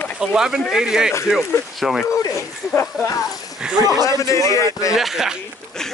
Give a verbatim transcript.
eleven eighty-eight too. Show me. eleven eighty-eight, man. Yeah.